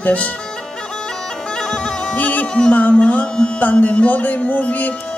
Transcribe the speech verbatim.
Też. I mama panny młodej mówi: